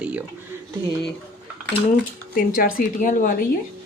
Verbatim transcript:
ਤੇ ਇਹਨੂੰ ਤਿੰਨ ਚਾਰ ਸੀਟੀਆਂ ਲਵਾ ਲਈਏ